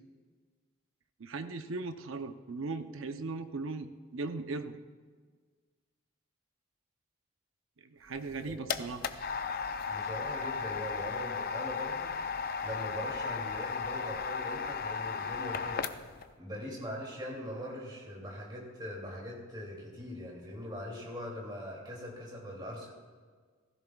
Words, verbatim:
محدش فيهم اتحرك، كلهم تحس ان هم كلهم جالهم ايرور. يعني حاجه غريبه الصراحه. بصراحه جدا يعني انا انا برضه لما برشح ان ياخد دوري الابطال الانتر لان الدنيا باريس معلش يعني ما مرش بحاجات بحاجات كتير يعني فاهمني، معلش هو لما كسب كسب الارسنال